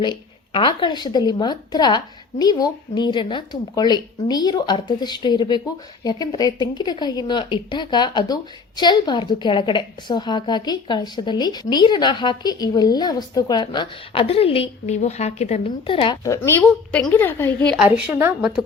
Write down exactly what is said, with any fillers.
ಆ ಕಳಶದಲ್ಲಿ ಮಾತ್ರ ನೀವು ನೀರನ್ನ ತುಂಬಿಕೊಳ್ಳಿ. ನೀರು ಅರ್ಧದಷ್ಟು ಇರಬೇಕು, ಯಾಕೆಂದ್ರೆ ತೆಂಗಿನಕಾಯಿನ ಇಟ್ಟಾಗ ಅದು ಚೆಲ್ಬಾರ್ದು ಕೆಳಗಡೆ. ಸೊ ಹಾಗಾಗಿ ಕಳಶದಲ್ಲಿ ನೀರನ್ನ ಹಾಕಿ ಇವೆಲ್ಲ ವಸ್ತುಗಳನ್ನ ಅದರಲ್ಲಿ ನೀವು ಹಾಕಿದ ನಂತರ ನೀವು ತೆಂಗಿನಕಾಯಿಗೆ ಅರಿಶಿನ ಮತ್ತು